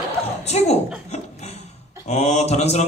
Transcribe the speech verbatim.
최고. 어 다른 사람